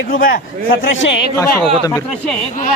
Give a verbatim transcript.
एक रुपया सतराशे एक रुपया सतराशे एक रुपया